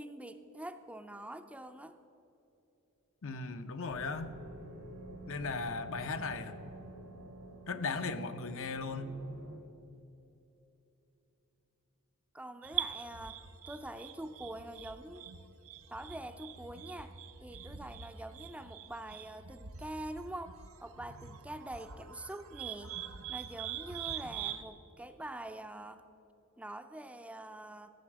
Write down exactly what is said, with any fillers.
riêng biệt hết của nó hết trơn á. Ừ, đúng rồi á. Nên là bài hát này rất đáng để mọi người nghe luôn. Còn với lại tôi thấy Thu Cuối nó giống, nói về Thu Cuối nha, thì tôi thấy nó giống như là một bài tình ca đúng không? Một bài tình ca đầy cảm xúc nè. Nó giống như là một cái bài uh, nói về uh,